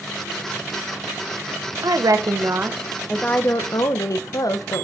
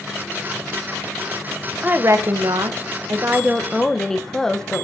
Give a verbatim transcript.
I reckon not, as I don't own any clothes but